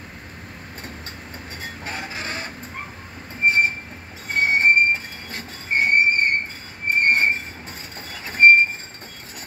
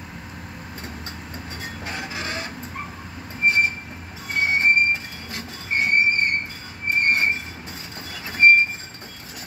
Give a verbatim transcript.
(no speech)